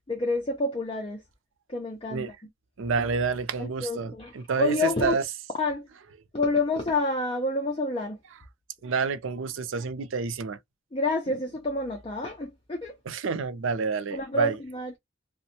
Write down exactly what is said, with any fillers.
de creencias populares, que me Mi- encantan. Dale, dale, con gusto. Gracioso. Entonces Oye, Ju- estás, Juan, volvemos a, volvemos a hablar. dale, con gusto, estás invitadísima. Gracias, eso tomo nota. ¿Ah? Dale, Hasta dale, la bye. próxima.